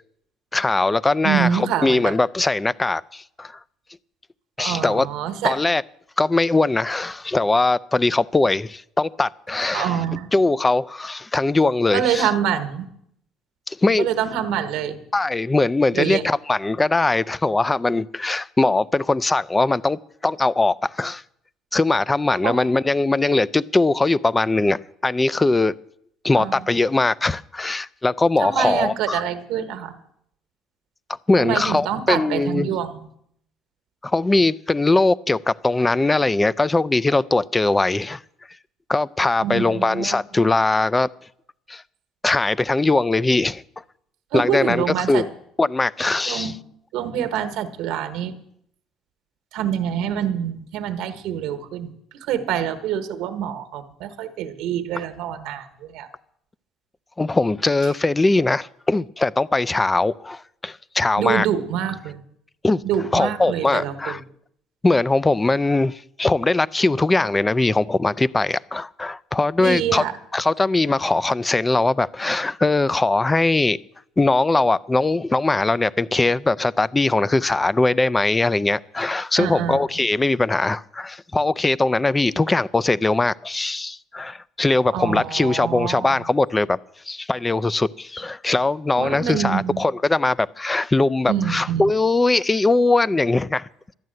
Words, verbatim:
ขาวแล้วก็หน้าเขามีเหมือนแบบใส่หน้ากากแต่ว่าตอนแรกก็ไม่อ้วนนะแต่ว่าพอดีเขาป่วยต้องตัดจู้เขาทั้งยวงเลยก็เลยทำหมันไม่เลยต้องทำหมันเลยใช่เหมือนเหมือนจะเรียกทำหมันก็ได้แต่ว่ามันหมอเป็นคนสั่งว่ามันต้องต้องเอาออกอ่ะคือหมาทำหมันนะมันมันยังมันยังเหลือจุดจู้เขาอยู่ประมาณหนึ่งอ่ะอันนี้คือหมอตัดไปเยอะมากแล้วก็หมอขอเกิดอะไรขึ้นอะคะเหมือนเขาเป็นเขามีเป็นโรคเกี่ยวกับตรงนั้นอะไรอย่างเงี้ยก็โชคดีที่เราตรวจเจอไว้ก็พาไปโรงพยาบาลสัตว์จุฬาก็หายไปทั้งยวงเลยพี่หลังจากนั้นก็คือปวดมากโรงพยาบาลสัตว์จุฬานี่ทำยังไงให้มันให้มันได้คิวเร็วขึ้นพี่เคยไปแล้วพี่รู้สึกว่าหมอเขาไม่ค่อยเฟรนลี่ด้วยแล้วรอนานด้วยอ่ะของผมเจอเฟรนลี่นะแต่ต้องไปเช้าเช้ามากดุมากเลยดุของผมอ่ะเหมือนของผมมันผมได้รัดคิวทุกอย่างเลยนะพี่ของผมมาที่ไปอ่ะเพราะด้วยเขาเขาจะมีมาขอคอนเซนต์เราว่าแบบเออขอให้น้องเราอ่ะน้องน้องหมาเราเนี่ยเป็นเคสแบบสตั๊ดดี้ของนักศึกษาด้วยได้ไหมอะไรเงี้ยซึ่งผมก็โอเคไม่มีปัญหาพอโอเคตรงนั้นนะพี่ทุกอย่างโปรเซสเร็วมากเร็วแบบผมรัดคิวชาวบงชาวบ้านเขาหมดเลยแบบไปเร็วสุดๆแล้วน้องนักศึกษาทุกคนก็จะมาแบบลุมแบบอุ้ยไอ้อ้วนอย่างเงี้ย